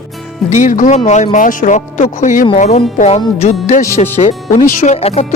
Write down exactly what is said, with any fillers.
দীর্ঘ নয় মাস রক্তক্ষয়ী মরণপণ যুদ্ধের শেষে উনিশশো একাত্তর